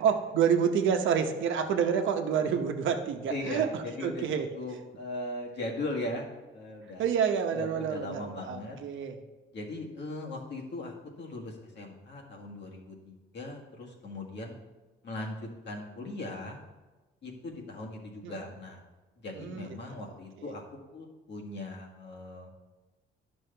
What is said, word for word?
Oh dua ribu tiga sorry sekira aku dengernya kok dua ribu dua tiga Iya, jadi oke udah oke. cukup, eee, jadul ya, eee, udah Oh iya iya, udah bener bener udah bener, lama banget. oke. Jadi, eee, waktu itu aku tuh lulus S M A tahun dua ribu tiga, terus kemudian melanjutkan kuliah itu di tahun itu juga. Mhm, Nah, jadi mmm, memang gitu, waktu itu oke. aku pun punya, eee